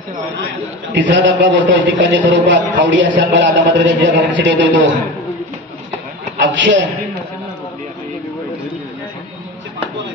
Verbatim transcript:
तिसरा धक्का बोलतो टिकांच्या स्वरूपात खावडी संघाला आता मात्र त्यांच्या घरासाठी येतो अक्षय